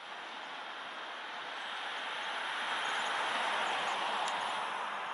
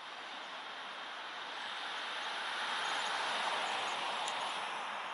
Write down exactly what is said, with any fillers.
(no speech)